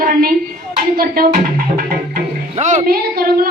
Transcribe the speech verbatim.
இது கரெக்டா மேல கரங்கள